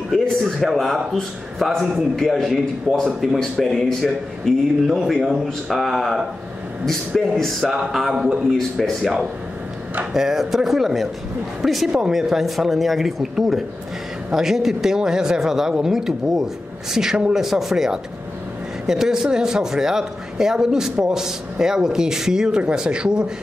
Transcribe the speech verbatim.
Esses relatos fazem com que a gente possa ter uma experiência e não venhamos a desperdiçar água em especial. É, tranquilamente. Principalmente, a gente falando em agricultura, a gente tem uma reserva d'água muito boa que se chama o lençol freático. Então esse lençol freático é água dos poços, é água que infiltra com essa chuva